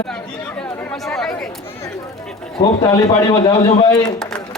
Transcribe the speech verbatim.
ખૂબ તાલી પાડી વધાવજો ભાઈ.